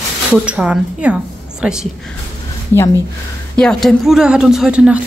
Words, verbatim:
Totan. Ja, fressi. Yummy. Ja, dein Bruder hat uns heute Nacht